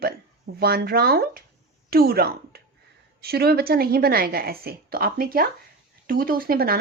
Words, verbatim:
One round, two round. शुरू में बच्चा नहीं बनाएगा ऐसे, तो आपने क्या, टू तो उसने बनाना